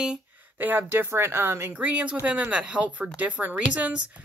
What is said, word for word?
They have different um, ingredients within them that help for different reasons.